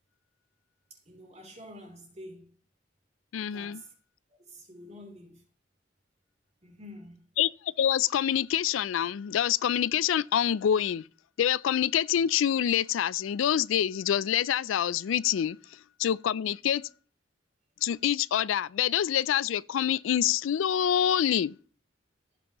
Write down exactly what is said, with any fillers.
you know, assurance day that Mm-hmm. yes, you will not leave. Mm-hmm. Yeah, there was communication now. There was communication ongoing. They were communicating through letters. In those days, it was letters that was written to communicate to each other. But those letters were coming in slowly.